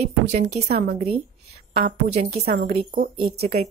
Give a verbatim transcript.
पूजन की सामग्री, आप पूजन की सामग्री को एक जगह